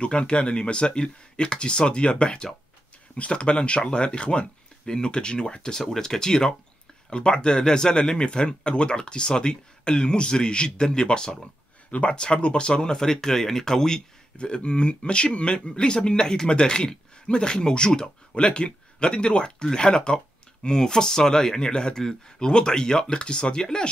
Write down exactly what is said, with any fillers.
لو كان كان لمسائل اقتصادية بحتة. مستقبلا إن شاء الله الإخوان، لأنه كتجيني واحد التساؤلات كثيرة، البعض لا زال لم يفهم الوضع الاقتصادي المزري جدا لبرشلونة. البعض تحملوا برشلونة فريق يعني قوي، من ماشي ليس من ناحية المداخيل، المداخيل موجودة، ولكن غادي ندير واحد الحلقة مفصلة يعني على هذه الوضعية الاقتصادية، علاش